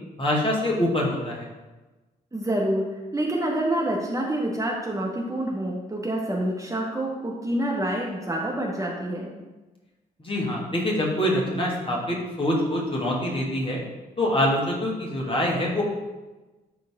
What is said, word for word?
भाषा से ऊपर होता है। जरूर, लेकिन अगर ना रचना के विचार चुनौतीपूर्ण हों, तो क्या समीक्षकों को की ना राय ज्यादा बढ़ जाती है? जी हाँ, देखिए जब कोई रचना स्थापित सोच को चुनौती देती है, तो आलोचकों की जो राय है वो